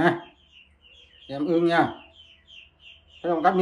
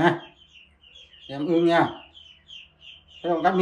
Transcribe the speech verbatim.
Em ưng nha. Thế là cắt